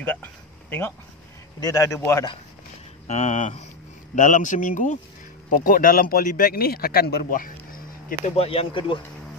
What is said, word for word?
juga. Tengok, dia dah ada buah dah. Ha, dalam seminggu pokok dalam polybag ni akan berbuah. Kita buat yang kedua.